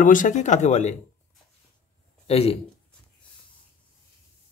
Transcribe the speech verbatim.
বৈশাখী কাকে বলে? এই যে